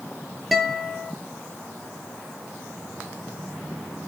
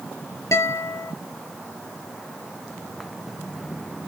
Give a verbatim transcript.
(no speech)